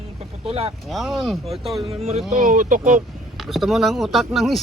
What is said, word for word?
Paputulak. Yan. O ito, mo rito, tukok. Gusto mo ng utak ng